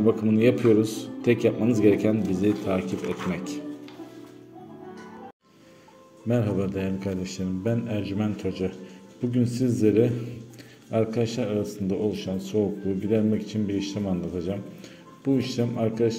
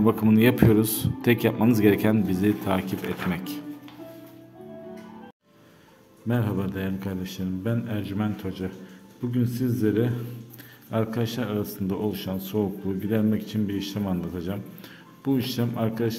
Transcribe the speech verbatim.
Bakımını yapıyoruz. Tek yapmanız gereken bizi takip etmek. Merhaba değerli kardeşlerim. Ben Ercüment Hoca. Bugün sizlere arkadaşlar arasında oluşan soğukluğu gidermek için bir işlem anlatacağım. Bu işlem arkadaşlar